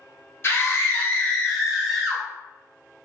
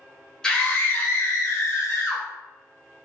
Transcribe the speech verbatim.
(no speech)